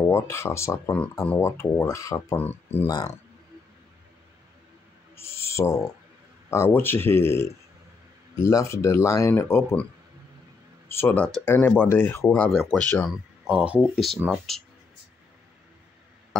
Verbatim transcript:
what has happened and what will happen now. So Awuchihi left the line open so that anybody who have a question or who is not